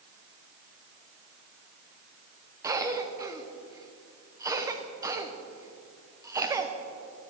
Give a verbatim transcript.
(no speech)